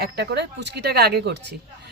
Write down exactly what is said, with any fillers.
একটা করে পুচকিটাকে আগে করছি।